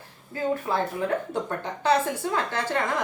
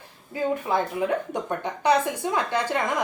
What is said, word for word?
Beautiful ആയിട്ടുള്ളൊരു dupatta. ടാസിൽസും attached ആണ്.